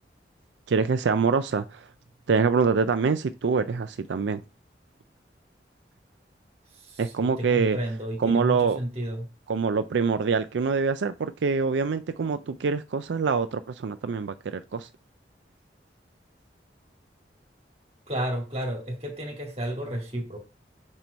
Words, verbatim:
¿Quieres que sea amorosa? Tienes que preguntarte también si tú eres así también. Es Sí, como te que, comprendo y tiene como mucho lo, sentido. como lo primordial que uno debe hacer, porque obviamente como tú quieres cosas, la otra persona también va a querer cosas. Claro, claro, es que tiene que ser algo recíproco.